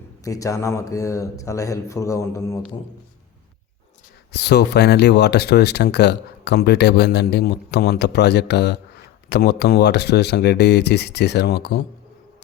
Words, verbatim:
ఇది చాలా మాకు చాలా హెల్ప్ఫుల్గా ఉంటుంది మాకు. So finally water storage tank complete అయిపోయిందండి. మొత్తం అంత ప్రాజెక్ట్ అంతా మొత్తం వాటర్ స్టోరేజ్ ట్యాంక్ రెడీ చేసి ఇచ్చేసారు మాకు.